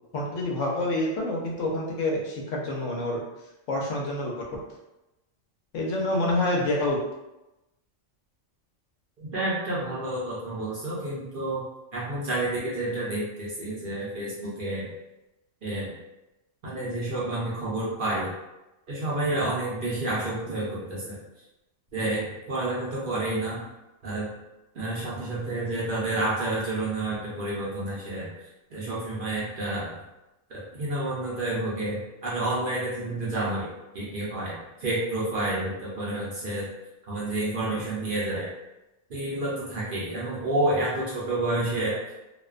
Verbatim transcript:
ফোনটা যদি ভালোভাবে ইউজ করে ও কিন্তু ওখান থেকে শিক্ষার জন্য মানে ওর পড়াশোনার জন্য ব্যবহার করতো। এই জন্য মনে হয় দেখা উচিত। এটা একটা ভালো কথা বলছো, কিন্তু এখন চারিদিকে যেটা দেখতেছি যে ফেসবুকে এ, মানে যেসব আমি খবর পাই, যে সবাই অনেক বেশি আসক্ত হয়ে পড়তেছে, যে পড়ালেখা তো করেই না, আর আহ, সাথে সাথে যে তাদের আচার আচরণেও একটা পরিবর্তন আসে, যে সবসময় একটা আহ, হীনমন্যতায় ভোগে। আর অনলাইনে তো কিন্তু জানোই কি কি হয়, ফেক প্রোফাইল, তারপরে হচ্ছে আমাদের ইনফরমেশন নিয়ে যায়, তো এগুলো তো থাকেই। এবং ও এত ছোট বয়সে